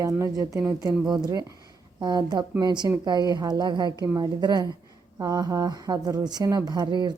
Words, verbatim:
ಅನ್ನದ ಜೊತೆನೂ ತಿನ್ಬೋದು ರೀ. ದಪ್ಪ ಮೆಣಸಿನ್ಕಾಯಿ ಹಾಲಾಗ ಹಾಕಿ ಮಾಡಿದ್ರೆ ಆಹಾ ಅದ್ರ ರುಚಿನ ಭಾರಿ ಇರ್ತದೆ.